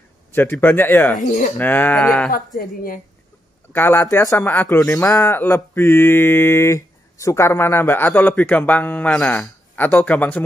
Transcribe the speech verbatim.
Jadi banyak ya? Banyak. Nah, banyak pot jadinya. Calathea sama Aglonema lebih sukar mana Mbak? Atau lebih gampang mana? Atau gampang semua?